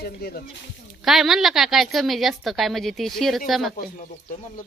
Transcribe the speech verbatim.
काय म्हणलं का काय कमी जास्त काय म्हणजे ती शिर चमकते म्हणलं